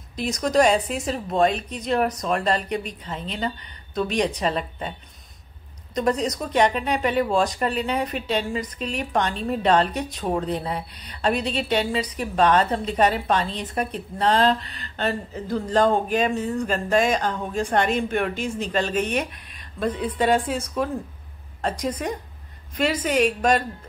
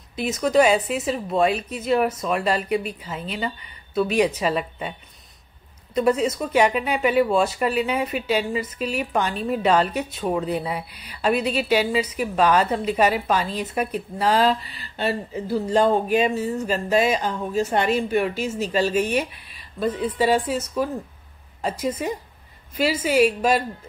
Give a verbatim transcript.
तो इसको तो ऐसे ही सिर्फ बॉईल कीजिए और सॉल्ट डाल के भी खाएंगे ना तो भी अच्छा लगता है। तो बस इसको क्या करना है, पहले वॉश कर लेना है, फिर टेन मिनट्स के लिए पानी में डाल के छोड़ देना है। अभी देखिए टेन मिनट्स के बाद हम दिखा रहे हैं पानी इसका कितना धुंधला हो गया है, मीन्स गंदा हो गया, सारी इम्प्योरिटीज़ निकल गई है। बस इस तरह से इसको अच्छे से फिर से एक बार